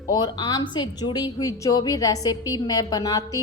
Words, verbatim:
और आम से जुड़ी हुई जो भी रेसिपी मैं बनाती